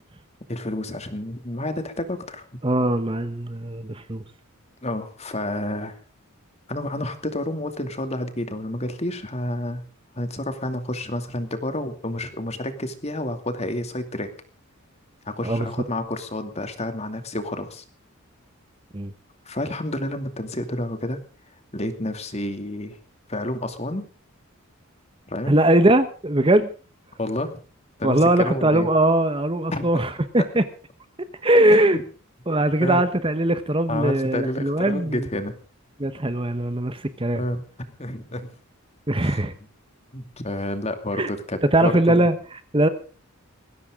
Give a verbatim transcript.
الفلوس عشان معايا ده تحتاج اكتر. اه، مع ال- الفلوس. اه ف انا انا حطيت علوم وقلت ان شاء الله هتجيلي، ولو ما جاتليش ه... هنتصرف يعني، اخش مثلا تجاره ومش ومش هركز فيها، وهاخدها ايه سايد تراك. اه، هخش اخد بالظبط. معاها كورسات بقى، اشتغل مع نفسي وخلاص. مم. فالحمد لله لما التنسيق طلع وكده، لقيت نفسي في علوم اسوان. فاهم؟ لا، ايه ده بجد؟ والله ده نفس والله انا الكلام كنت ولا علوم ايه؟ اه علوم اصلا. وبعد كده آه. قعدت تحليل اغتراب عملت تحليل اختراع لحلوان. جيت هنا. جت حلوان ولا نفس الكلام؟ آه. فلا برضه انت كانت تعرف ان برضه. انا لا